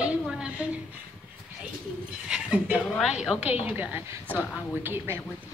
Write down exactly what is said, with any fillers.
Hey, what happened? Hey. All right. Okay, you guys. So I will get back with you.